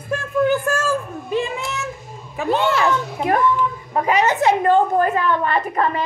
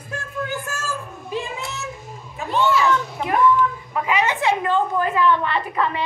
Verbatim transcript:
Stand for yourself. Be a man. Come yeah, on. Come on. Okay, let's say no boys are allowed to come in.